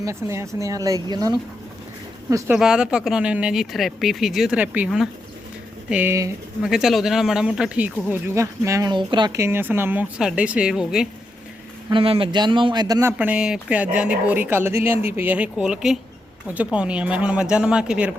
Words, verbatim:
ਮੈਂ ਸੁਨੇਹਾ ਸੁਨੇਹਾ ਲੈ ਗਈ ਉਹਨਾਂ ਨੂੰ। ਉਸ ਤੋਂ ਬਾਅਦ ਆਪਾਂ ਕਰਾਉਂਦੇ ਹੁੰਦੇ ਹਾਂ ਜੀ ਥੈਰੇਪੀ, ਫਿਜ਼ੀਓਥੈਰੇਪੀ ਹੁਣ। ਅਤੇ ਮੈਂ ਕਿਹਾ ਚਲ ਉਹਦੇ ਨਾਲ ਮਾੜਾ ਮੋਟਾ ਠੀਕ ਹੋ ਜਾਊਗਾ। ਮੈਂ ਹੁਣ ਉਹ ਕਰਾ ਕੇ ਆਈਆਂ ਸੁਨਾਮੋਂ, ਸਾਢੇ ਛੇ ਹੋ ਗਏ। ਹੁਣ ਮੈਂ ਮੱਝਾਂ ਨਵਾਊਂ। ਇੱਧਰ ਨਾ ਆਪਣੇ ਪਿਆਜ਼ਾਂ ਦੀ ਬੋਰੀ ਕੱਲ੍ਹ ਦੀ ਲਿਆਂਦੀ ਪਈ ਆ, ਇਹ ਖੋਲ੍ਹ ਕੇ ਉਹ 'ਚ ਪਾਉਣੀ ਆ ਮੈਂ। ਹੁਣ ਮੱਝਾਂ ਨਵਾ ਕੇ ਫਿਰ